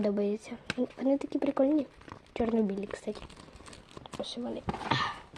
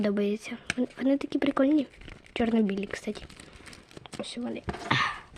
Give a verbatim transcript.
подобається. Вони такі прикольні. Чорно-білі, кстати. Ось вони.